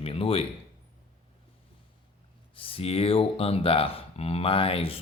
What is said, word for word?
diminui. Se eu andar mais